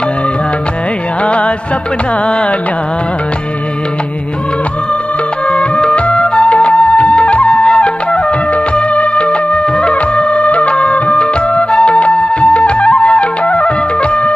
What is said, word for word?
नया नया सपना लाए।